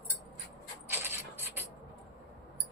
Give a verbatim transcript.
(no speech)